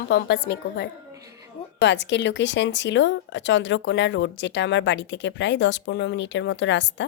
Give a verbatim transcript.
পম্পাস makeover. তো আজকের location ছিল চন্দ্রকোনা রোড, যেটা আমার বাড়ি থেকে প্রায় দশ পনেরো মিনিটের মতো রাস্তা।